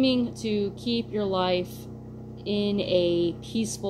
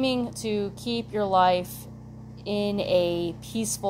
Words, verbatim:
To keep your life in a peaceful